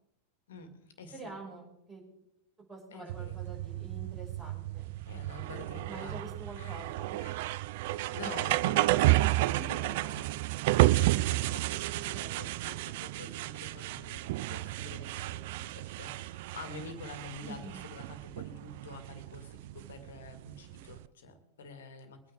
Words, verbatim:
Mh, eh sì. Speriamo che tu possa Eh trovare sì. qualcosa di di interessante. Ma hai già visto qualcosa? No, no, non ho visto niente. Ehm, cioè semplicemente questi dicono che a un mio amico l'hanno mandato assolutamente in tutto a fare i corsi tipo per cucito, cioè per le macchine